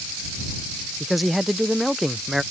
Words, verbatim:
Because he had to do the milking. Mer